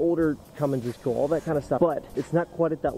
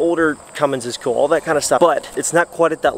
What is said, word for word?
older Cummins is cool, all that kind of stuff, but it's not quite at that